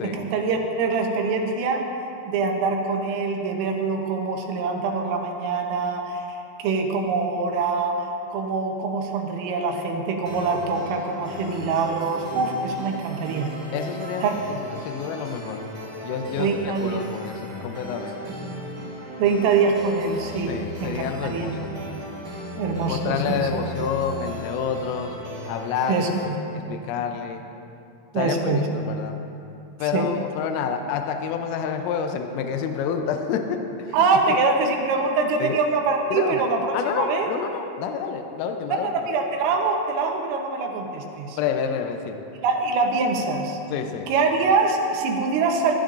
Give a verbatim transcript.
Me Sí. encantaría tener la experiencia de andar con él, de verlo cómo se levanta por la mañana, que cómo ora, cómo, cómo sonríe a la gente, cómo la toca, cómo hace milagros. Uf, eso me encantaría. Eso sería, Estar eso, sin duda, lo mejor. Yo, yo estoy de treinta acuerdo días, con eso, completamente. treinta días con él, sí, Sí, me sería algo encantaría. hermoso. Hermoso, Mostrarle sí, sí. devoción, entre otros, Eso, hablarle, explicarle. Estaría eso muy es. lindo, ¿verdad? Sí. Pero, pero nada, hasta aquí vamos a dejar el juego, se- me quedé sin preguntas. Ah, te quedaste sin preguntas. Yo tenía Sí. una para ti, pero la Ah, no, próxima no, vez. no, no, no, dale, dale, la última, No, la no, no, última. mira, te la hago, te la hago, pero no me la contestes. Breve, breve, sí. Y la, y la piensas. Sí, sí. ¿Qué harías si pudieras salir